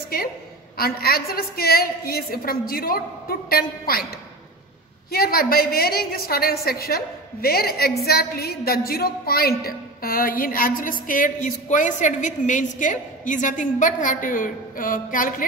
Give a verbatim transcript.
scale, and axial scale is from zero to ten point. Here by varying this tolerance section, where exactly the zero point uh, in axial scale is coincide with main scale is nothing but we have to uh, calculate.